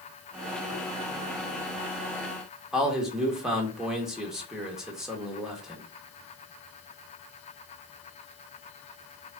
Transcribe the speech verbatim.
All his newfound buoyancy of spirits had suddenly left him.